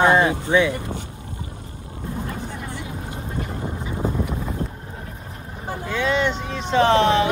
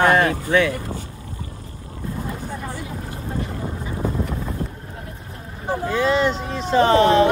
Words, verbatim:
Play. Yes, Isa.